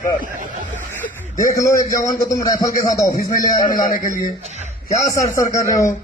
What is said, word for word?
देख लो एक जवान को तुम राइफल के साथ ऑफिस में ले आए मिलाने के लिए, क्या सर सर कर रहे हो।